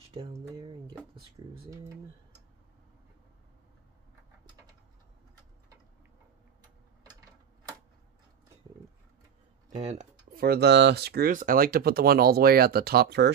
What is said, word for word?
down there and get the screws in. Okay. And for the screws, I like to put the one all the way at the top first.